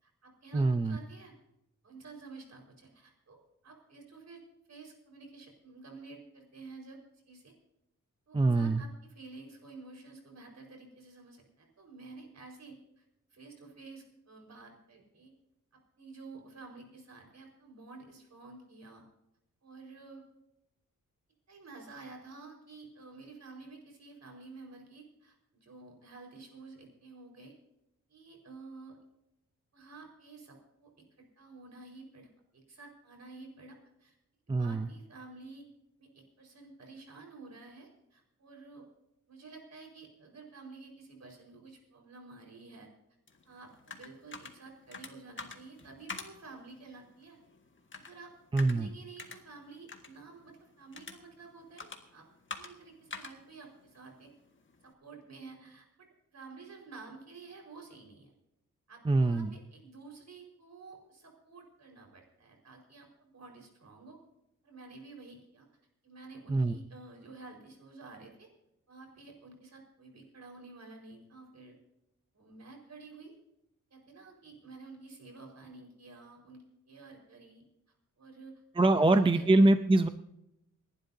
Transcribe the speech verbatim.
आप कहना कुछ হুম। चाहती हैं और इंसान समझता कुछ है। तो आप face to face face communication communicate करते हैं जब किसी से, तो इंसान হুম। आपकी फीलिंग्स को, इमोशंस को बेहतर तरीके से समझ सकता है। तो मैंने ऐसे फेस टू फेस बात करके अपनी जो फैमिली के साथ है अपना बॉन्ड स्ट्रॉन्ग किया। और एक टाइम ऐसा आया था कि अ, मेरी फैमिली में किसी फैमिली मेम्बर की जो हेल्थ इश्यूज इतने हो गए कि अ, वहाँ पे सबको इकट्ठा होना ही पड़ा, एक साथ आना ही पड़ा, क्योंकि হুম। बाकी फैमिली में एक पर्सन परेशान हो रहा है। और मुझे लगता है कि अगर फैमिली के किसी पर्सन को कुछ प्रॉब्लम आ रही है, आपको बिल्कुल एक साथ खड़े हो जाना चाहिए, तभी तो वो फैमिली कहलाती है। अगर आप হুম। समझेंगे नहीं तो फैमिली नाम, मतलब फैमिली का मतलब होता है कि आप पूरी तरीके से हर कोई आपके साथ है, सपोर्ट में है। बट फैमिली सिर्फ नाम के लिए है, वो सही नहीं है। आपको वहाँ হুম। पे एक दूसरे को सपोर्ट करना पड़ता है ताकि आपका बॉन्ड स्ट्रांग हो। और मैंने भी वही किया कि मैंने হুম। उनकी अ, जो हेल्थ इश्यूज आ रहे थे, वहाँ पे उनके साथ कोई भी खड़ा होने वाला नहीं था, फिर मैं खड़ी हुई। कहते ना कि मैंने उनकी सेवा पानी किया, उनकी केयर करी। और थोड़ा और जैसे-जैसे डिटेल में प्लीज़ ब